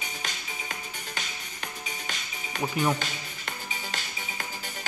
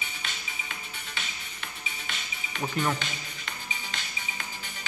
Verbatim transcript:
Working on.